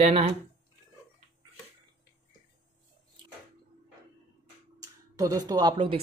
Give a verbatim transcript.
लेना है। तो दोस्तों आप लोग देख